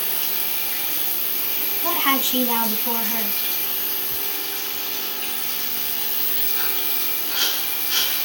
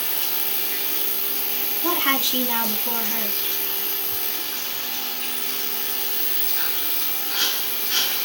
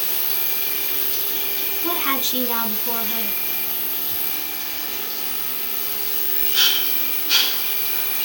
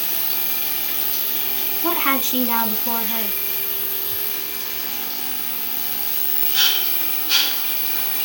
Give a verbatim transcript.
What had she now before her?